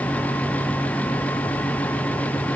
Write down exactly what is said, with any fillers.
(no speech)